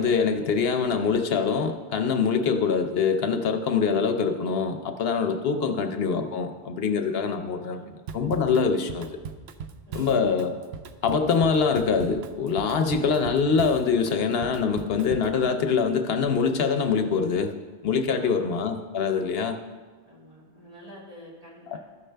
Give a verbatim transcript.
வந்து எனக்கு தெரியாம நான் முழிச்சாலும், கண்ண முழிக்கக்கூடாது. கண்ண தொறக்க முடியாத அளவுக்கு இருக்கணும். அப்பதான் என்னோட தூக்கம் கன்டின்யூ ஆகும். அப்படிங்கிறதுக்காக நான் மூடுறேன் அப்படின்னா. ரொம்ப நல்ல விஷயம் அது. ரொம்ப அபத்தமாலாம் இருக்காது. லாஜிக்கலா நல்லா வந்து யூஸ் ஆகும். ஏன்னா, நமக்கு வந்து நடுராத்திரியில வந்து கண்ண முழிச்சா தானே முழிப்பு வருது. முழிக்காட்டி வருமா? வராது இல்லையா? ஆமா. அதனால அது கண்